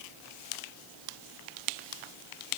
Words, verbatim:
(no speech)